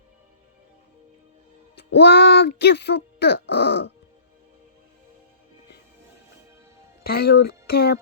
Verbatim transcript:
와, 깼었다. 어. 다시 올 테.